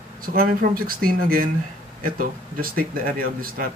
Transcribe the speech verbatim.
So coming from sixteen again, ito, just take the area of this